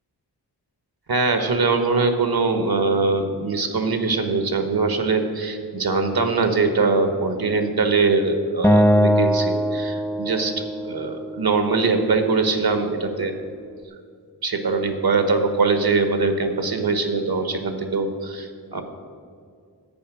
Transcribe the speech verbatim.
হ্যাঁ, আসলে আমার মনে হয় কোনো মিসকমিউনিকেশন হয়েছে। আমি আসলে জানতাম না যে এটা কন্টিনেন্টালের ভ্যাকেন্সি। জাস্ট নর্মালি অ্যাপ্লাই করেছিলাম এটাতে। সে কারণে তারপর কলেজে আমাদের ক্যাম্পাসিং হয়েছিল, তো সেখান থেকেও